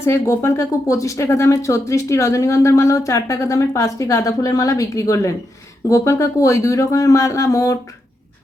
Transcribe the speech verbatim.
আছে গোপাল কাকু পঁচিশ টাকা দামের ছত্রিশটি রজনীগন্ধার মালা ও চার টাকা দামের পাঁচটি গাঁদা ফুলের মালা বিক্রি করলেন। গোপাল কাকু ওই দুই রকমের মালা মোট